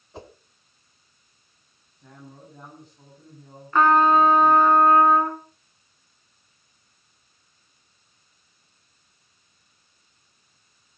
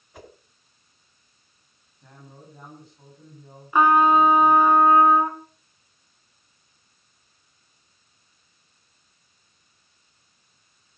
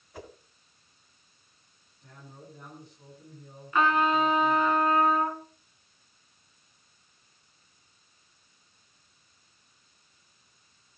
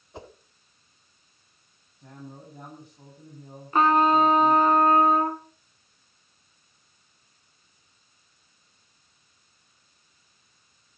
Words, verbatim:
Sam rode down the sloping hill and